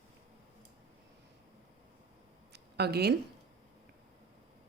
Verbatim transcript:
again